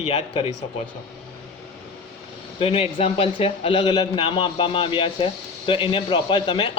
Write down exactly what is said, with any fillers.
યાદ કરી શકો છો. તો એનું એક્ઝામ્પલ છે, અલગ અલગ નામો આપવામાં આવ્યા છે, તો એને પ્રોપર તમે